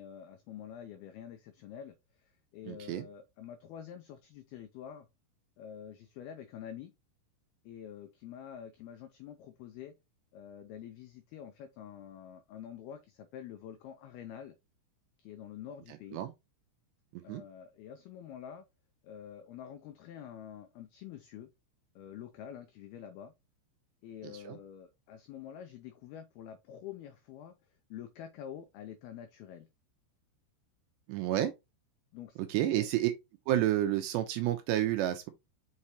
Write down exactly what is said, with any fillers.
Heu, à ce moment-là, il y avait rien d'exceptionnel et OK. heu, à ma troisième sortie du territoire, heu, j'y suis allé avec un ami et heu, qui m'a qui m'a gentiment proposé, heu, d'aller visiter en fait un un endroit qui s'appelle le volcan Arenal, qui est dans le nord du pays. D'accord. Mmh mh. Heu et à ce moment-là, heu, on a rencontré un un petit monsieur, heu, local, hein, qui vivait là-bas et Bien sûr. heu, à ce moment-là, j'ai découvert pour la première fois le cacao à l'état naturel. Mouais. Donc Donc OK et c'est et quoi le le sentiment que tu as eu là, à ce